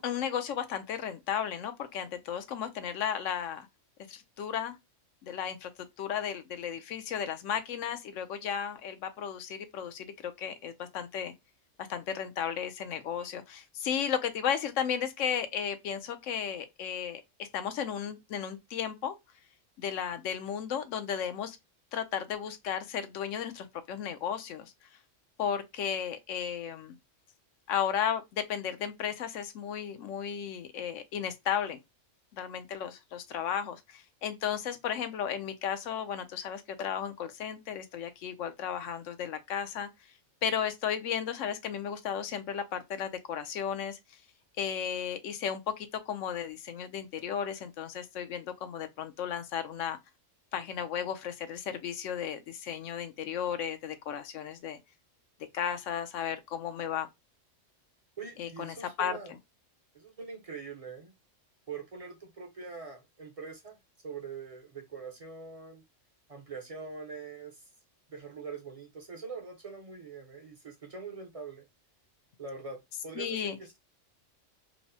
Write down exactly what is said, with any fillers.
un negocio bastante rentable, ¿no? Porque ante todo es como tener la la estructura de la infraestructura del del edificio, de las máquinas, y luego ya él va a producir y producir, y creo que es bastante bastante rentable ese negocio. Sí, lo que te iba a decir también es que, eh, pienso que, eh, estamos en un en un tiempo de la del mundo donde debemos tratar de buscar ser dueños de nuestros propios negocios, porque, em ahora depender de empresas es muy, muy, eh, inestable, realmente los los trabajos. Entonces, por ejemplo, en mi caso, bueno, tú sabes que yo trabajo en call center, estoy aquí igual trabajando desde la casa, pero estoy viendo, sabes que a mí me ha gustado siempre la parte de las decoraciones, eh, y sé un poquito como de diseños de interiores, entonces estoy viendo como de pronto lanzar una página web, ofrecer el servicio de diseño de interiores, de decoraciones de de casas, a ver cómo me va. Oye, Eh, y con eso esa suena, parte. eso suena increíble, ¿eh? Poder poner tu propia empresa sobre decoración, ampliaciones, dejar lugares bonitos. Eso la verdad suena muy bien, ¿eh? Y se escucha muy rentable, la verdad. ¿Podrías decir Sí, que es?